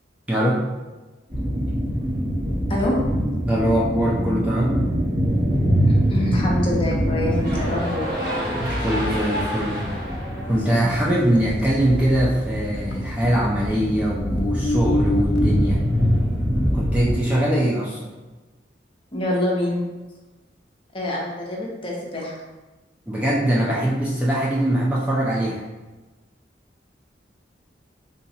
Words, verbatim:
الو. الو. الو، اخبارك؟ كله تمام؟ الحمد لله كويس، انت إيه الاخبار؟ كله زي الفل. كنت حابب اني اتكلم كده في الحياة العملية والشغل والدنيا. كنت انت شغالة ايه اصلا؟ يلا بينا. آه انا مدربة سباحة. بجد انا بحب السباحة جدا، بحب اتفرج عليها.